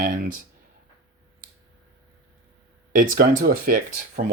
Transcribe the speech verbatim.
And it's going to affect, from